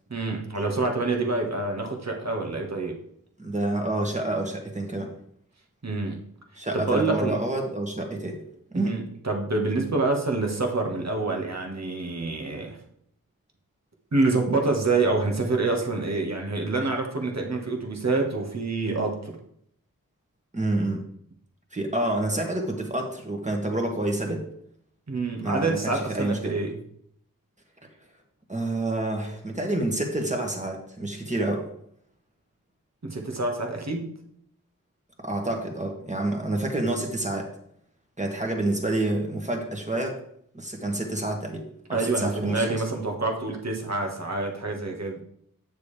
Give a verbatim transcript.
امم لو سبعة تمانية دي بقى يبقى ناخد شقة ولا ايه طيب؟ ده اه شقة أو شقتين كمان. امم طب شقة بقول تلات لك أربع ال- أوض أو شقتين. مم. مم. طب بالنسبة بقى اصلا للسفر من الاول يعني نظبطها ازاي او هنسافر ايه اصلا ايه يعني اللي انا اعرفه ان تقريبا في اتوبيسات وفي قطر. مم. في اه أنا السنة اللي فاتت كنت في قطر وكانت تجربة كويسة جدا. امم عدد ما ما الساعات كانش في أي اصلا قد مشكلة. ايه؟ آه متهيألي من ست لسبع ساعات، مش كتير أوي. من ست سبع ساعات اكيد. أعتقد اه يعني أنا فاكر إن هو ست ساعات. كانت حاجة بالنسبة لي مفاجأة شوية، بس كان ست ساعات تقريبا أو ست ايوه انا ساعات في ونص دماغي مثلا مثلا. متوقعك تقول تسعة ساعات حاجة زي كده.